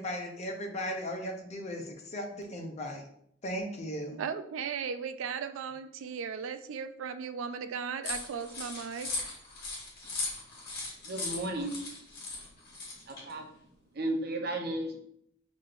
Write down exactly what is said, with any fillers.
Invite everybody. All you have to do is accept the invite. Thank you. Okay, we got a volunteer. Let's hear from you, woman of God. I close my mic. Good morning. And for everybody